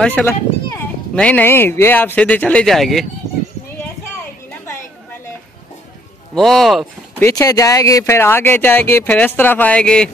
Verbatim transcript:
माशाल्लाह। नहीं नहीं ये आप सीधे चले जाएगी। नहीं ऐसे आएगी ना बाइक वाले, वो पीछे जाएगी फिर आगे जाएगी फिर इस तरफ आएगी।